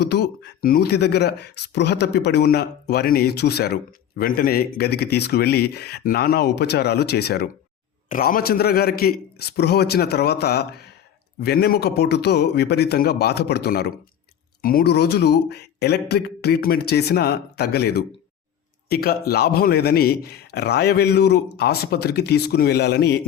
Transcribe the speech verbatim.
నూతి దగ్గర స్పృహ తప్పిపడి ఉన్న వారిని చూశారు. వెంటనే గదికి తీసుకువెళ్ళి నానా ఉపచారాలు చేశారు. రామచంద్ర గారికి స్పృహ వచ్చిన తర్వాత వెన్నెముక పోటుతో విపరీతంగా బాధపడుతున్నారు. మూడు రోజులు ఎలక్ట్రిక్ ట్రీట్మెంట్ చేసినా తగ్గలేదు. ఇక లాభం లేదని రాయవెల్లూరు ఆసుపత్రికి తీసుకుని వెళ్ళాలని